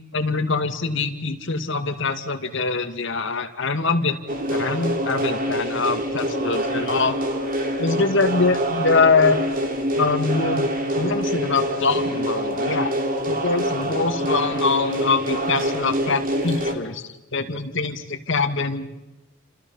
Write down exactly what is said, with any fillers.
in regards to the features of the Tesla because yeah, I, I'm a bit fan, I'm a fan of Teslas and all. It's just that the, the um you mentioned about dog world, yeah. There's the most well known of the Tesla pet features that contains the cabin